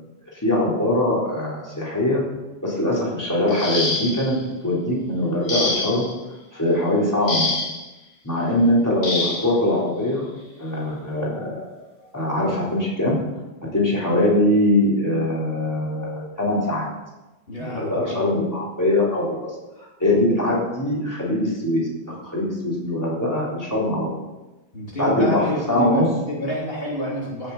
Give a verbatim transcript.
في عبارة آآ سياحية، بس للأسف مش شغّالة حاليًا، دي كانت بتودّيك من الغردقة لشرم في حوالي ساعة ونُص، مع إن أنت لو هتروح بالعربية آآ آآ عارف هتمشي كام؟ هتمشي حوالي آآ تَمَن ساعات من الغردقة ياه! لشرم بالعربية أو بالباص. هي دي بتعدّي خليج السويس، بتاخد خليج السويس من الغردقة لشرم على طول، بتبقى تعدّي بقى البحر في بساعة بتبقى ونُص. بتبقى رحلة حلوة يعني في البحر.